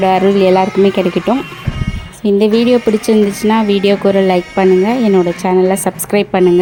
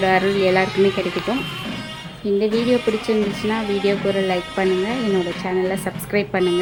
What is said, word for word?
அருள் எல்லாருக்குமே கிடைக்கட்டும். இந்த வீடியோ பிடிச்சிருந்துச்சுன்னா வீடியோக்கு ஒரு லைக் பண்ணுங்கள், என்னோடய சேனலை சப்ஸ்கிரைப் பண்ணுங்கள்.